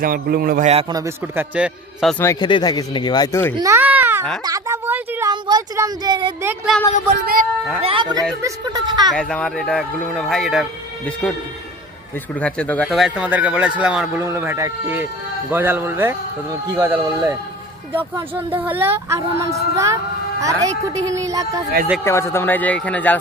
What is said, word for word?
আমার গুলুমুলু ভাই এখনো বিস্কুট খাচ্ছে, সবসময় খেতেই থাকিস নাকি ভাই তুই? না দাদা বলছিলাম বলছিলাম যে দেখলে আমাকে বলবে বিস্কুটটা খা। গাইস আমার এটা গুলুমুলু ভাই, এটা বিস্কুট বিস্কুট খাচ্ছে। তো তো গাইস তোমাদেরকে বলেছিলাম আমার গুলুমুলু ভাইটা একটি গজাল বলবে, তো তুমি কি গজাল বললে? যখন সন্ধ্যা হলো আর রোমান্সরা আর এই কুটিহীন এলাকা। গাইস দেখতে পাচ্ছ তোমরা যে এখানে জাল